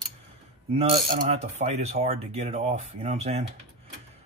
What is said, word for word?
nut. I don't have to fight as hard to get it off, you know what I'm saying?